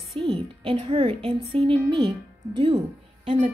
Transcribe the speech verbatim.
received and heard and seen in me, do, and the